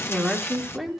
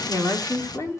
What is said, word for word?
Ever since when?